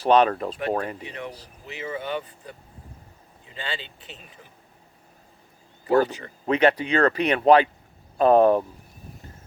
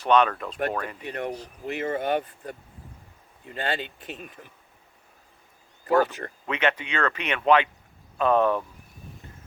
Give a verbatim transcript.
slaughtered those but, poor Indians. You know, we are of the United Kingdom culture. We're, we got the European white um,